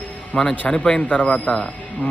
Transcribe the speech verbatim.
మనం చనిపోయిన తర్వాత